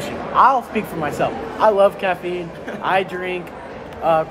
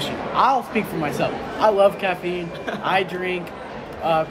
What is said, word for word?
I'll speak for myself. I love caffeine. I drink uh,